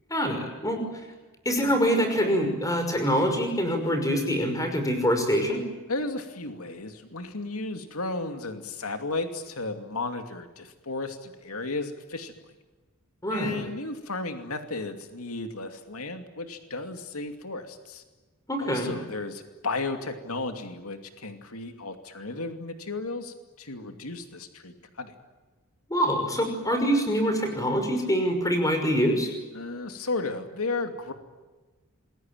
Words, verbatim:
Got it. Well, is there a way that can uh, technology can help reduce the impact of deforestation? There's a few ways. We can use drones and satellites to monitor deforested areas efficiently. And Right. new farming methods need less land, which does save forests. Okay. Also, there's biotechnology, which can create alternative materials to reduce this tree cutting. Whoa. So are these newer technologies being pretty widely used? Uh, sort of. They are